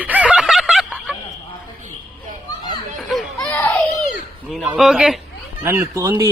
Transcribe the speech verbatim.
okay నన్ను తోంది